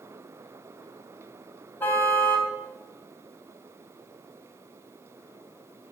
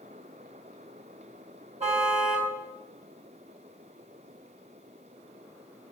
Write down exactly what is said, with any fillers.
(no speech)